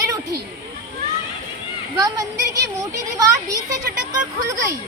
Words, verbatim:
उठी। वह मंदिर की मोटी दीवार बीच से चटक कर खुल गई।